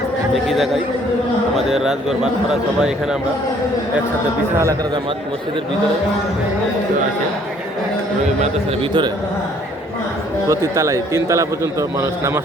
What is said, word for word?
একই জায়গায় আমাদের রাজগড় বাদপাড়া সবাই এখানে আমরা একসাথে বিশাল আকার জামাত মসজিদের ভিতরে আছে, ওই মাদ্রাসার ভিতরে প্রতি তালায় তিন তালা পর্যন্ত মানুষ নামাজ